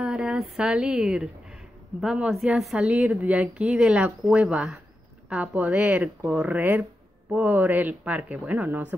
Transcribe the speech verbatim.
Para salir, vamos ya a salir de aquí de la cueva a poder correr por el parque. Bueno, no se